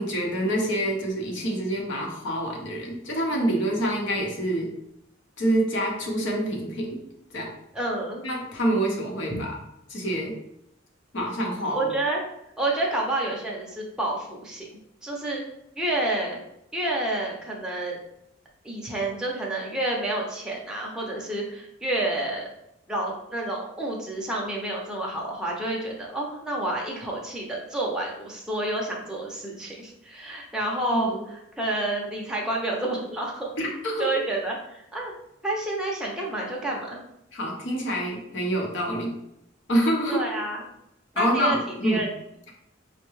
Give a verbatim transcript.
觉得那些就是一气之间把它花完的人，就他们理论上应该也是就是家出身平平这样。嗯，那他们为什么会把这些马上花完？我觉得，我觉得搞不好有些人是报复性，就是越越可能以前就可能越没有钱啊，或者是越老那种物质上面没有这么好的话，就会觉得哦，那我要一口气的做完我所有想做的事情，然后可能理财观没有这么好，就会觉得啊，他现在想干嘛就干嘛。好，听起来很有道理。对啊，那第二题，第二题。